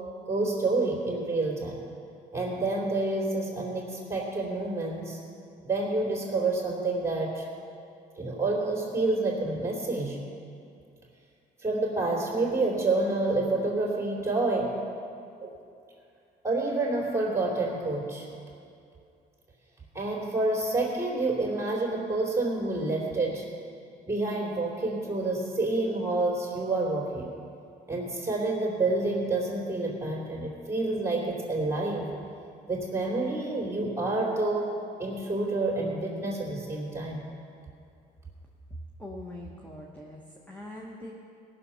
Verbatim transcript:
ghost story in real time. And then there is this unexpected moments when you discover something that you know almost feels like a message from the past, maybe a journal, a photography, toy, or even a forgotten quote. And for a second, you imagine a person who left it behind walking through the same halls you are walking. And suddenly the building doesn't feel abandoned, it feels like it's alive. With memory, you are the intruder and witness at the same time. Oh my goddess. And the